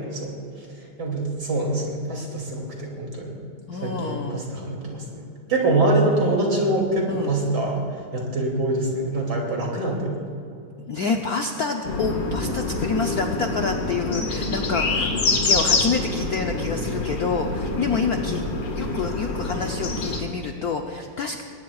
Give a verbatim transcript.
そうやっぱそうなんですね。パスタすごくて本当に最近パスタハマってますね。結構周りの友達も結構パスタやってる子多いですね。なんかやっぱ楽なんで。ね、パスタをパスタ作ります楽だからっていうなんか意見を初めて聞いたような気がするけど、でも今きよくよく話を聞いてみると確か